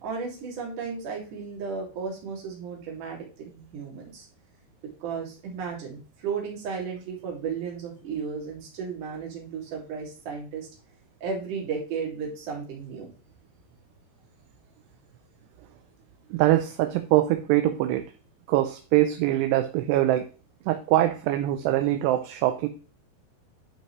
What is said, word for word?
Honestly, sometimes I feel the cosmos is more dramatic than humans. Because imagine floating silently for billions of years and still managing to surprise scientists every decade with something new. That is such a perfect way to put it, because space really does behave like that quiet friend who suddenly drops shocking